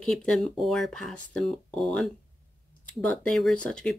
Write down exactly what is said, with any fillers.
keep them or pass them on. But they were such good